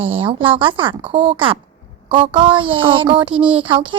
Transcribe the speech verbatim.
แล้วเราก็สั่งคู่กับโกโก้เย็นโกโก้ที่นี่เขาเข้